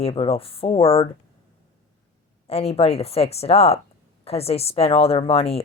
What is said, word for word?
be able to afford anybody to fix it up because they spent all their money